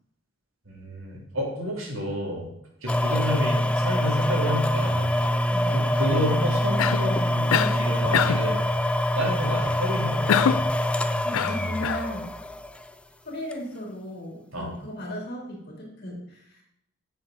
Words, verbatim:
음. 어 그럼 혹시 너 계속 그것 때문에 스마트폰 사려고 했잖아. 그 그거 한번 스마트폰 이거 말고 다른 거 많이 해본 거 있어? 음 저는 프리랜서로 그 어. 그거 받은 사업이 있거든. 그